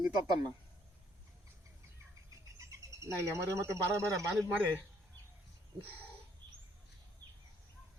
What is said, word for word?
নিতে পারতাম না নাইলে আমার মতো বারে বারে বাড়ি মারে